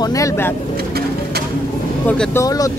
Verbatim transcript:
Con el back, porque todos los